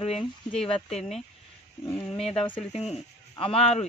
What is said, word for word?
රුවෙන් ජීවත් වෙන්නේ. මේ දවස්වල ඉතින් අමාරුයි.